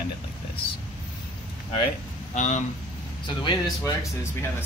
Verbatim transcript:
it like this. All right. Um, so the way this works is we have a